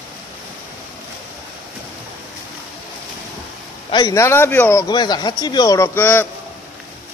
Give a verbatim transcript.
はい、ななびょう、ごめんなさい、はちびょうろく。